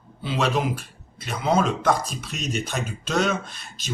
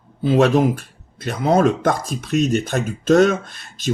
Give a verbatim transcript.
On voit donc clairement le parti pris des traducteurs qui